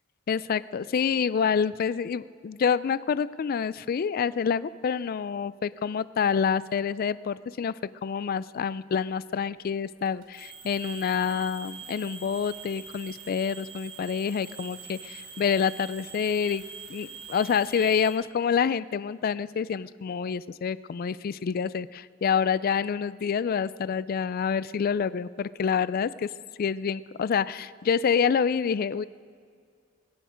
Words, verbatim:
Exacto, sí, igual, pues y- yo me acuerdo que una vez fui a ese lago, pero no fue como tal a hacer ese deporte, sino fue como más a un plan más tranqui de estar en una, en un bote con mis perros, con mi pareja y como que ver el atardecer y, y, o sea, si veíamos como la gente montando y decíamos como, uy, eso se ve como difícil de hacer y ahora ya en unos días voy a estar allá a ver si lo logro, porque la verdad es que sí es bien, o sea, yo ese día lo vi y dije, uy,